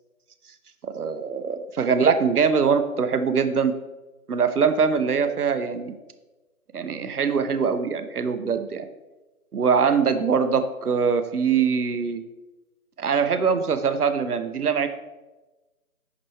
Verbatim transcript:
آه، فكان لا كان جامد وانا كنت بحبه جدا. من الافلام فاهم اللي هي فيها يعني يعني حلو حلو قوي يعني حلو بجد يعني. وعندك برضك آه، في انا بحب بقى مسلسلات عادل امام دي اللي انا